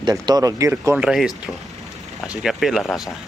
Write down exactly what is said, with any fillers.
del Toro Gear con registro. Así que pila, raza.